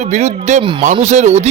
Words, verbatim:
বিরুদ্ধে মানুষের অধিকার